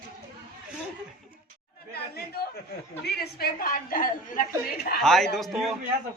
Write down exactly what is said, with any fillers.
डालने दो, फिर इस पे भात डाल रखने का। हाय दोस्तों,